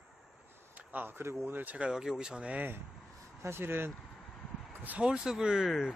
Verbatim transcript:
아, 그리고 오늘 제가 여기 오기 전에 사실은 그 서울숲을